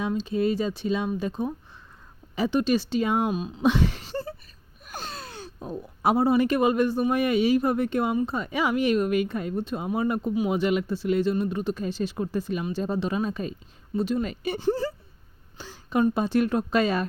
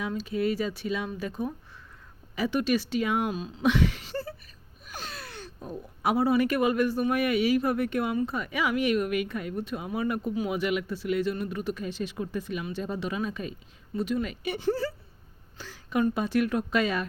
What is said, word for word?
আমি খেয়েই যাচ্ছিলাম। দেখো এত টেস্টি আম। আবার অনেকে বলবে সুমাইয়া এইভাবে কেউ আম খায়? এ আমি এইভাবেই খাই, বুঝছো। আমার না খুব মজা লাগতেছিল, এই জন্য দ্রুত খাই শেষ করতেছিলাম যে আবার ধরা না খাই, বুঝো নাই। কারণ পাঁচিল টপকায়